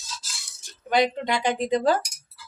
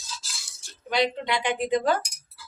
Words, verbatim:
এবার একটু ঢাকা দিয়ে দেবো।